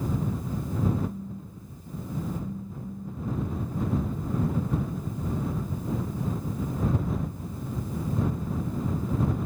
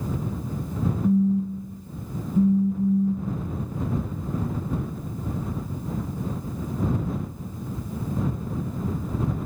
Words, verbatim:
(no speech)